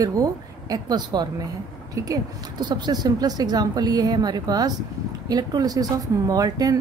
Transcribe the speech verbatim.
फिर वो aqueous form में है, ठीक है। तो सबसे सिंपलेस्ट एग्जांपल ये है हमारे पास इलेक्ट्रोलिसिस ऑफ मॉल्टेन